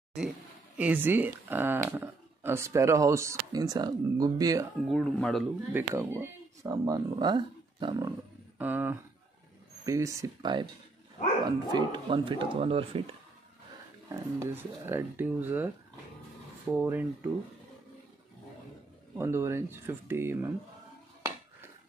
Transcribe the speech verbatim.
easy sparrow house means ಗುಬ್ಬಿಯ ಗೂಡು ಮಾಡಲು ಬೇಕಾಗುವ ಸಾಮಾನುಗಳ ಸಾಮಾನು P V C pipe one feet one feet ಅಥವಾ ಒಂದೂವರೆ feet and this reducer four into ಒಂದೂವರೆ ಇಂಚ್ ಫಿಫ್ಟಿ ಎಮ್ ಎಮ್